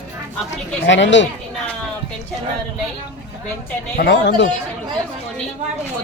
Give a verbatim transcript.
application పెట్టిన పెన్షన్దారులై వెంటనే తీసుకొని